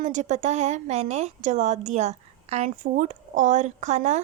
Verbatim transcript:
मुझे पता है, मैंने जवाब दिया। एंड फूड और खाना